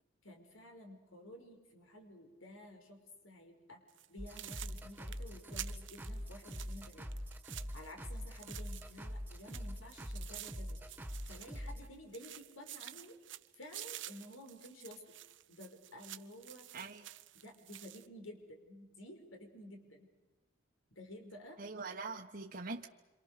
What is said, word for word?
كان فعلا قراري في محله، ده شخص هيبقى بيعمل واحد اتنين تلاته وكويس جدا في واحد اتنين تلاته، على عكس مثلا حد تاني لا لا ده ما ينفعش عشان كذا وكذا، فلاقي حد تاني اداني فيدباك عني فعلا ان هو ما كانش يصلح، ببقى اللي هو ايوه لا دي فادتني جدا، دي فادتني جدا. ده غير بقى ايوه لا دي كمان